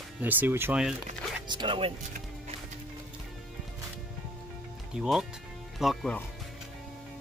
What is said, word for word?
Let's see which one is gonna win. DeWalt, Rockwell.